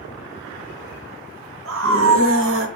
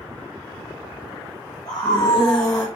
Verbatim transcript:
Uh.